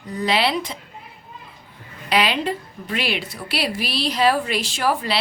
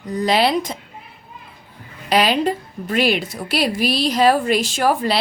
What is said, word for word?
length and breadth. Okay, we have ratio of length